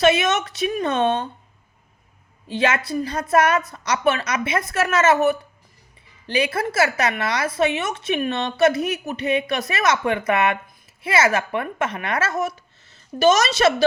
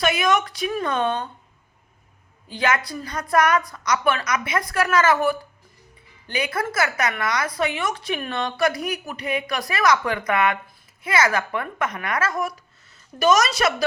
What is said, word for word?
संयोग चिन्ह या चिन्हाचाच आपण अभ्यास करणार आहोत. लेखन करताना संयोग चिन्ह कधी कुठे कसे वापरतात हे आज आपण पाहणार आहोत. दोन शब्द